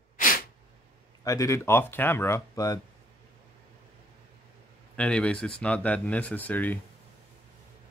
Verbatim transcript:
I did it off camera, but anyways, it's not that necessary.